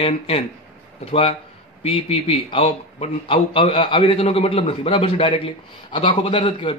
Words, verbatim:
N N અથવા પી પી પી આવો આવું આવી રીતે કોઈ મતલબ નથી, બરાબર છે ડાયરેક્ટલી. આ તો આખો પદાર્થ જ કહેવાય.